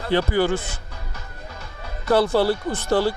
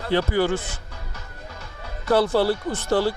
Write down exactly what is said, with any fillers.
yapıyoruz. Kalfalık, ustalık